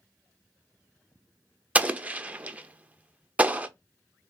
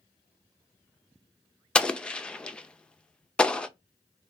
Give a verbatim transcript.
(no speech)